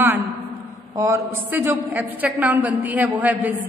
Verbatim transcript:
और उससे जो एब्स्ट्रैक्ट नाउन बनती है वो है विज